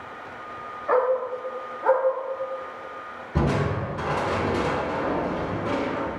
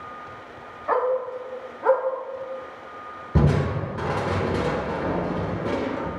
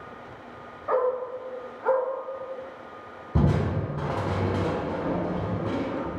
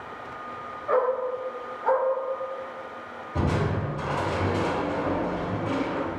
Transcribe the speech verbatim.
(no speech)